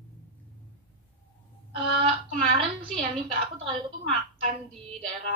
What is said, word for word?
Uh, kemarin sih ya nih Kak, aku terakhir tuh makan di daerah